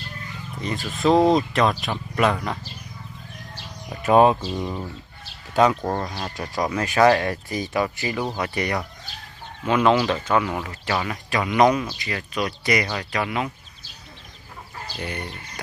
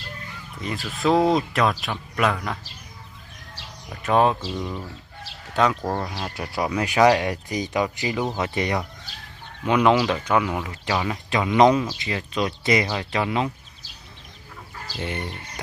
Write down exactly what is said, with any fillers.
ยิงสู้ๆจอดจำเปล่านะจอคือตั้งกูหาจอดจอดไม่ใช่ที่ตอนชีรู้họ chơi à muốn nông để cho nó được cho nó cho nông chỉ cho chơi hay cho nông